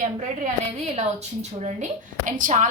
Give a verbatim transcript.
Embroidery అనేది ఇలా వచ్చింది చూడండి. అండ్ చాలా